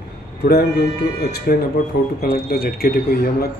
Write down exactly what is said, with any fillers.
Today I am going to explain about how to connect the Z K T E C O E M lock